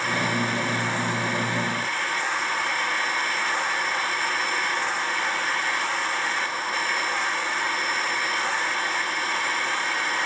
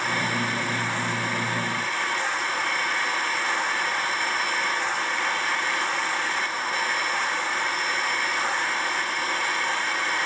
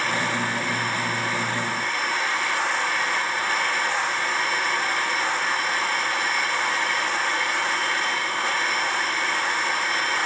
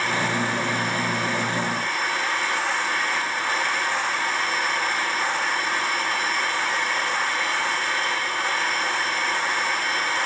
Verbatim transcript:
(no speech)